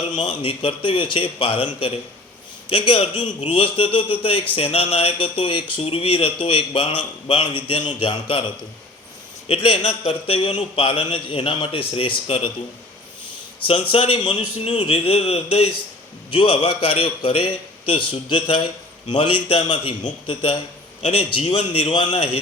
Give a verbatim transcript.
ની કર્તવ્ય છે એ પાલન કરે. કેમ કે અર્જુન ગૃહસ્થ હતો તથા એક સેનાનાયક હતો, એક શૂરવીર હતો, એક બાણ બાણ વિદ્યાનો જાણકાર હતો. એટલે એના કર્તવ્યનું પાલન જ એના માટે શ્રેષ્ઠકર હતું. સંસારી મનુષ્યનું હૃદય જો આવા કાર્યો કરે તો શુદ્ધ થાય, મલિનતામાંથી મુક્ત થાય અને જીવન નિર્વાહના